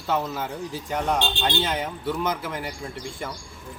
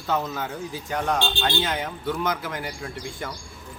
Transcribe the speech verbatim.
ఉన్నారు. ఇది చాలా అన్యాయం, దుర్మార్గమైనటువంటి విషయం.